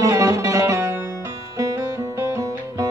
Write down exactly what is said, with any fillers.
(no speech)